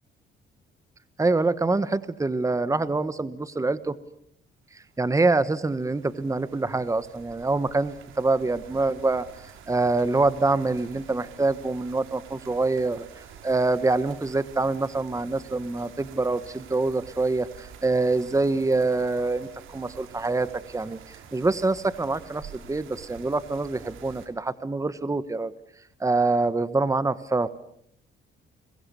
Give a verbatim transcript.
ايوه، لا كمان حته ال- الواحد هو مثلا بيبص لعيلته، يعني هي اساسا اللي انت بتبني عليه كل حاجه اصلا. يعني اول ما كان انت بقى بيقدموا لك بقى آه اللي هو الدعم اللي انت محتاجه من وقت ما تكون صغير. آه بيعلموك ازاي تتعامل مثلا مع الناس لما تكبر او تشد اوضك شويه. آه ازاي آه انت تكون مسؤول في حياتك، يعني مش بس ناس ساكنه معاك في نفس البيت بس، يعني دول اكتر ناس بيحبونا كده حتى من غير شروط يا راجل. آه بيفضلوا معانا في